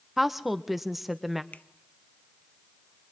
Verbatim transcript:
Household business, said the man.